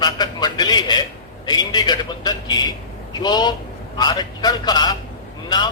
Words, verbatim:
शासक मंडली है इंडी गठबंधन की, जो आरक्षण का नाम